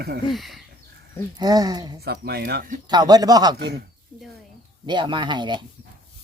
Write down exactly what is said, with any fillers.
สับใหม่เนาะข้าวเบิดแล้วบ่ข้าวกินเดี๋ยวเอามาให้เลย